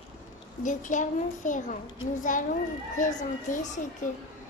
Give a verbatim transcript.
De Clermont-Ferrand, nous allons vous présenter ce que